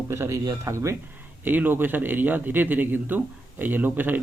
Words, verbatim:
pressure area থাকবে এই low pressure area ধীরে ধীরে কিন্তু এই যে লো প্রেসার